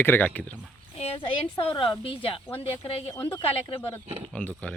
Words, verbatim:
ಎಕರೆಗೆ ಹಾಕಿದ್ರಮ್ಮ ಎಂಟು ಸಾವಿರ ಬೀಜ ಒಂದು ಎಕರೆಗೆ ಒಂದು ಕಾಲು ಎಕರೆ ಬರುತ್ತೆ ಒಂದು ಕಾಲು